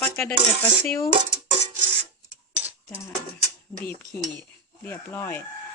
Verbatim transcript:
ปลากระเดือปลาซิวจ้าบีบขี่เรียบร้อย